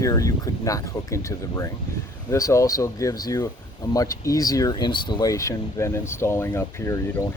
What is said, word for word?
Here you could not hook into the ring. This also gives you a much easier installation than installing up here. You don't